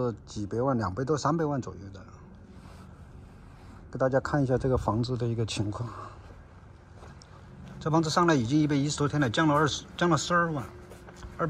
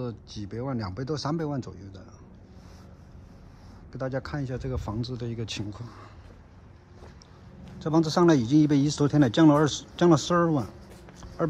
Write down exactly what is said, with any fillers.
几百万、两百多、三百万左右的。给大家看一下这个房子的一个情况。这房子上来已经一百一十多天了，降了二十，降了十二万，二。